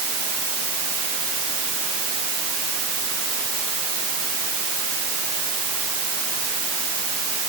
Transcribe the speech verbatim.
(no speech)